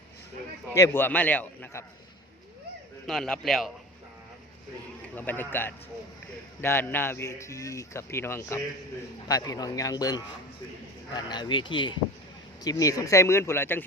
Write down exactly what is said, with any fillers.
ยายบัวมาแล้วนะครับนอนรับแล้วบรรยากาศด้านหน้าเวทีกับพี่น้องครับพาพี่น้องยางเบิงด้านหน้าเวทีคลิปนี้สงสัยมื้อผู้ละจัง